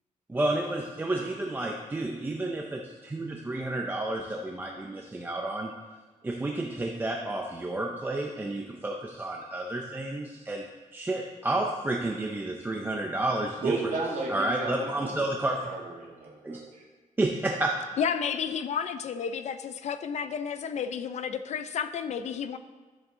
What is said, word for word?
Well, and it was it was even like, dude, even if it's two to three hundred dollars that we might be missing out on, if we could take that off your plate and you can focus on other things, and shit, I'll freaking give you the three hundred dollars difference. Like all right, let mom sell the car. Yeah. Yeah, maybe he wanted to. Maybe that's his coping mechanism. Maybe he wanted to prove something. Maybe he wanted.